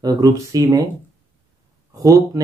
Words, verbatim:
group C में hope